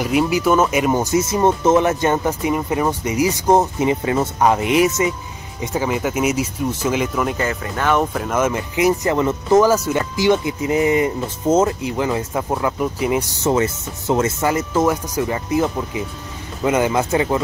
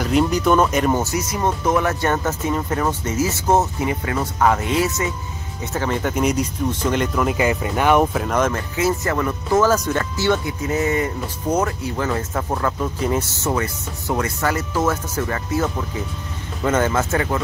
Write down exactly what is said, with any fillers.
El rim bitono hermosísimo, todas las llantas tienen frenos de disco, tiene frenos A B S. Esta camioneta tiene distribución electrónica de frenado, frenado de emergencia, bueno, toda la seguridad activa que tiene los Ford. Y bueno, esta Ford Raptor tiene sobre, sobresale toda esta seguridad activa porque, bueno, además te recuerdo